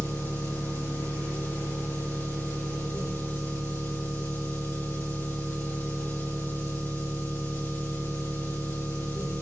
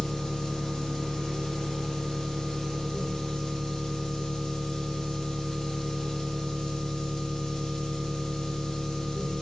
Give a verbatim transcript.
(no speech)